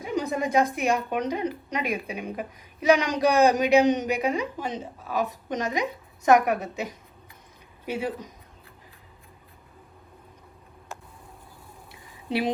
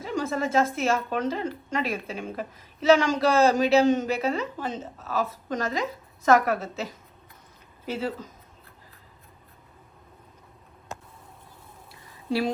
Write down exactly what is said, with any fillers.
ಮಸಾಲ ಜಾಸ್ತಿ ಹಾಕ್ಕೊಂಡ್ರೆ ನಡೆಯುತ್ತೆ ನಿಮ್ಗೆ. ಇಲ್ಲ ನಮ್ಗೆ ಮೀಡಿಯಮ್ ಬೇಕಂದರೆ ಒಂದು ಹಾಫ್ ಸ್ಪೂನ್ ಆದರೆ ಸಾಕಾಗುತ್ತೆ. ಇದು ನಿಮ್ಮ